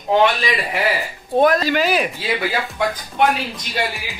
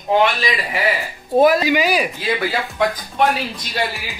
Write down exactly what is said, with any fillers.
OLED है। OLED में ये भैया पचपन इंची का एलईडी